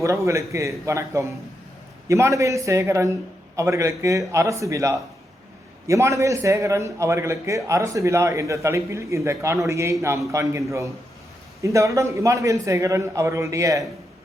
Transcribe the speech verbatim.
உறவுகளுக்கு வணக்கம். இமானுவேல் சேகரன் அவர்களுக்கு அரசு விழா. இமானுவேல் சேகரன் அவர்களுக்கு அரசு விழா என்ற தலைப்பில் இந்த காணொளியை நாம் காண்கின்றோம். இந்த வருடம் இமானுவேல் சேகரன் அவர்களுடைய